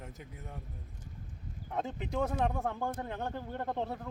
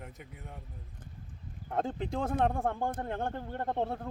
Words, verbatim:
അത് പിറ്റേ ദിവസം നടന്ന സംഭവം ഞങ്ങളൊക്കെ വീടൊക്കെ തുറന്നിട്ട്